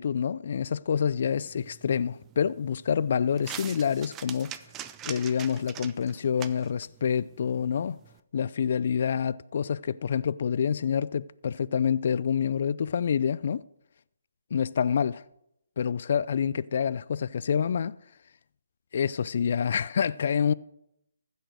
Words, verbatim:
¿no? En esas cosas ya es extremo, pero buscar valores similares como, eh, digamos, la comprensión, el respeto, ¿no? La fidelidad, cosas que, por ejemplo, podría enseñarte perfectamente algún miembro de tu familia, ¿no? No es tan mal, pero buscar a alguien que te haga las cosas que hacía mamá, eso sí ya cae en un